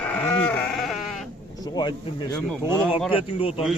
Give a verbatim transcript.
білмейді. Соға айтып бермесін. Тоғылып алып кеттің де отан.